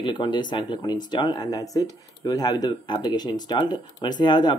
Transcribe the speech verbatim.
click on this and click on install, and that's it. You will have the application installed. Once you have the